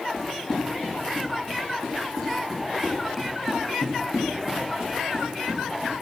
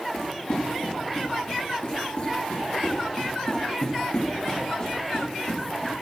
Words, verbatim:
(no speech)